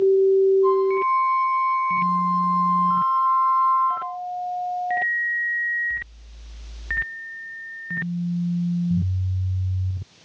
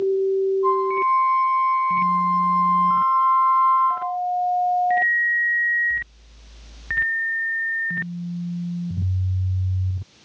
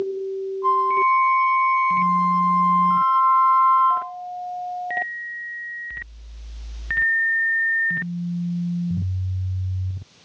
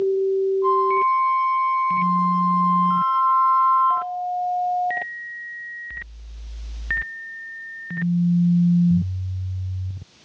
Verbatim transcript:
(no speech)